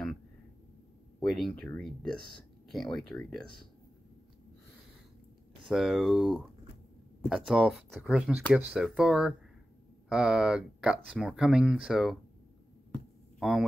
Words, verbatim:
I'm waiting to read this. Can't wait to read this. So that's all the Christmas gifts so far. Uh, got some more coming, so on with